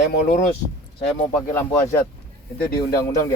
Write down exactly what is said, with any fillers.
Saya mau lurus, saya mau pakai lampu hazard. Itu di undang-undang